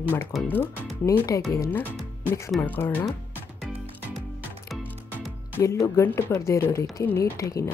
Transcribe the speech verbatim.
ಮಾಡಿಕೊಂಡು ನೀಟಾಗಿ ಇದನ್ನು ಮಿಕ್ಸ್ ಮಾಡ್ಕೊಳ್ಳೋಣ. ಎಲ್ಲೂ ಗಂಟು ಬರದೇ ಇರೋ ರೀತಿ ನೀಟಾಗಿ